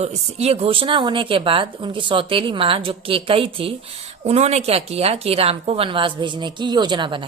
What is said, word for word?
ये घोषणा होने के बाद उनकी सौतेली माँ जो केकई थी, उन्होंने क्या किया कि राम को वनवास भेजने की योजना बनाई।